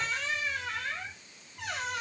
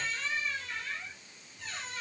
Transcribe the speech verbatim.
(no speech)